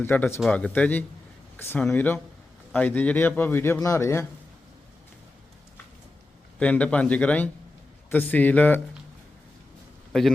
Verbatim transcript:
ਤੁਹਾਡਾ ਸਵਾਗਤ ਹੈ ਜੀ ਕਿਸਾਨ ਵੀਰੋ। ਅੱਜ ਦੀ ਜਿਹੜੀ ਆਪਾਂ ਵੀਡੀਓ ਬਣਾ ਰਹੇ ਆ ਪਿੰਡ ਪੰਜ ਗਰਾਈ ਤਹਿਸੀਲ